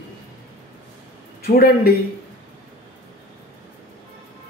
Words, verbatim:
చూడండి,